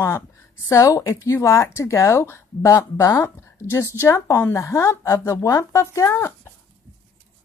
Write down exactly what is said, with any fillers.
Bump. So if you like to go bump, bump, just jump on the hump of the Wump of Gump.